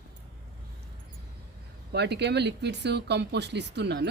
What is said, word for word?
వాటికేమో liquids కంపోస్ట్లు ఇస్తున్నాను.